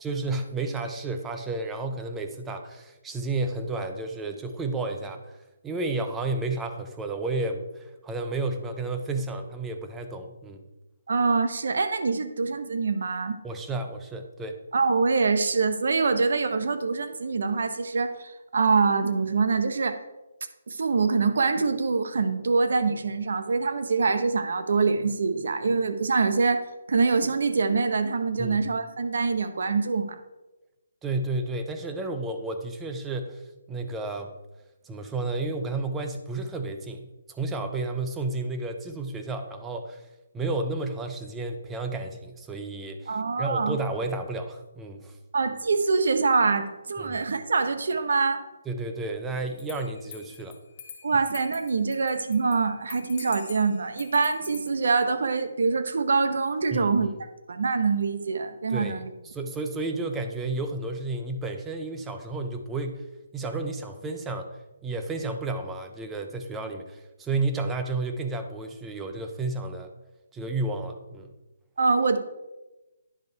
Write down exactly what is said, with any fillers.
就是没啥事发生，然后可能每次打时间也很短，就是就汇报一下，因为也好像也没啥可说的，我也好像没有什么要跟他们分享，他们也不太懂。嗯，哦，是，哎，那你是独生子女吗？我是啊，我是，对，哦，我也是，所以我觉得有时候独生子女的话，其实啊、怎么说呢，就是父母可能关注度很多在你身上，所以他们其实还是想要多联系一下，因为不像有些可能有兄弟姐妹的，他们就能稍微嗯。分担一点关注嘛。对对对，但是但是我我的确是那个怎么说呢？因为我跟他们关系不是特别近，从小被他们送进那个寄宿学校，然后没有那么长的时间培养感情，所以让我多打哦我也打不了。嗯哦，寄宿学校啊，这么嗯，很小就去了吗？对对对，那一二年级就去了。哇塞，那你这个情况还挺少见的。一般寄宿学校都会，比如说初高中这种会比较嗯嗯。多，那能理解，非常能理对，解。所所以所以就感觉有很多事情，你本身因为小时候你就不会，你小时候你想分享也分享不了嘛，这个在学校里面，所以你长大之后就更加不会去有这个分享的这个欲望了。嗯。呃，我